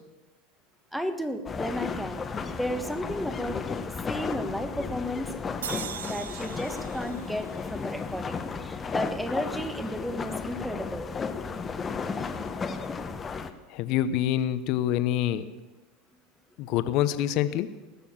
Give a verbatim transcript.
I do when I can. There's something about seeing a live performance that you just can't get from a recording. That energy in the room is incredible. Have you been to any good ones recently?